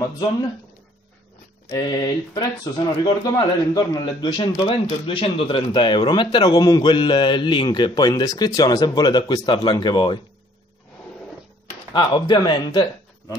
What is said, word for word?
Amazon e il prezzo, se non ricordo male, era intorno alle duecentoventi o duecentotrenta euro. Metterò comunque il link poi in descrizione se volete acquistarla anche voi. Ah, ovviamente non